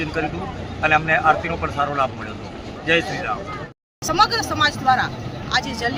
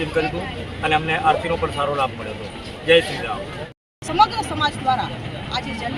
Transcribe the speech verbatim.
કર્યું હતું અને અમને આરતીનો પણ સારો લાભ મળ્યો હતો. જય શ્રી રામ. સમગ્ર સમાજ દ્વારા આજે